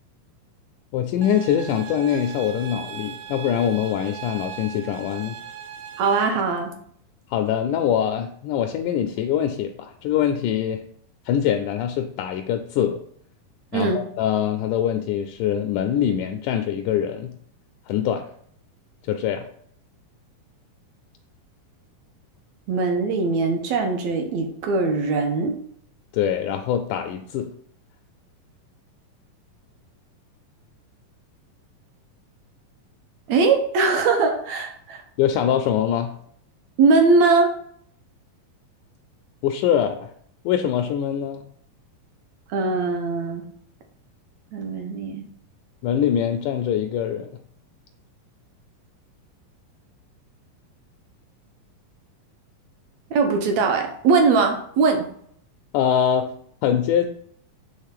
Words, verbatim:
我今天其实想锻炼一下我的脑力，要不然我们玩一下脑筋急转弯呢？好啊，好啊。好的，那我那我先给你提一个问题吧。这个问题很简单，它是打一个字，然后嗯，呢，它的问题是门里面站着一个人，很短，就这样。门里面站着一个人，对，然后打一字。诶，有想到什么吗？闷吗？不是，为什么是门呢？嗯，门里门里面站着一个人。哎，我不知道哎，问吗？问，呃，很接